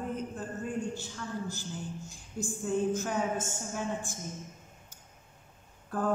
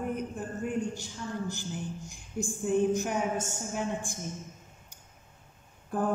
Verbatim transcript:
that really challenged me is the prayer of serenity. God,